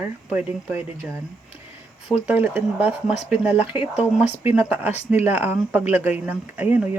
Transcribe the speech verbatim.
pwedeng pwede dyan. Full toilet and bath, mas pinalaki ito, mas pinataas nila ang paglagay ng, ayan o,